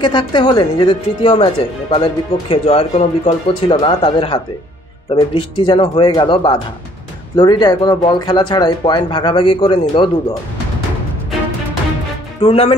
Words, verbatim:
থাকতে হলে নিজেদের তৃতীয় ম্যাচে নেপালের বিপক্ষে জয়ের কোনো বিকল্প ছিল না তাদের হাতে। তবে বৃষ্টি যেন হয়ে গেল বাধা। ফ্লোরিডায় কোনো বল খেলা ছাড়াই পয়েন্ট ভাগাভাগি করে নিল দু দল। টুর্নামেন্ট